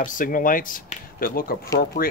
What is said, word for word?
have signal lights that look appropriate